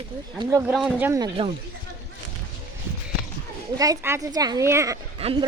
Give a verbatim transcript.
हाम्रो ग्राउन्ड जाउँ न ग्राउन्ड गाइस आज चाहिँ हामी यहाँ हाम्रो